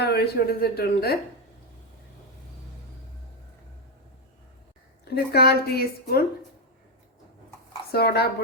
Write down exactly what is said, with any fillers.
ഒഴിച്ചു കൊടുത്തിട്ടുണ്ട്. ഒരു കാൽ ടീസ്പൂൺ സോഡാപ്പൊടി